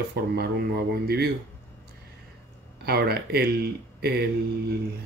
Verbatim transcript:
formar un nuevo individuo. Ahora, el, el